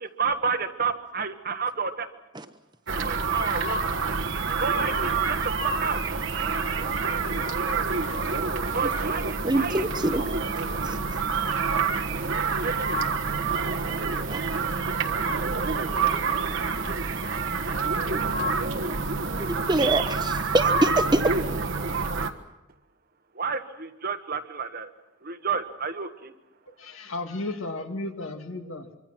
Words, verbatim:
If I buy the stuff, I, I have the audacity. How I want it. Don't like it, get the fuck out. Thank you. Why is Rejoice laughing like that? Rejoice, are you okay? I've muted her, I've muted her, I've muted her.